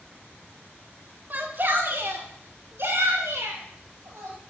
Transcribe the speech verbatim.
I'll kill you! Get out here! Little